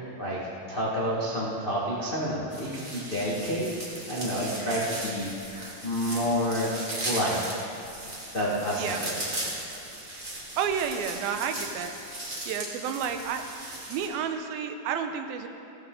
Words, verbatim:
like talk about some topics. I don't know. It could be dedicated. I don't know. I try to be more light that Yeah. aspect. Oh yeah, yeah. No, I get that. Yeah, because I'm like, I, me honestly, I don't think there's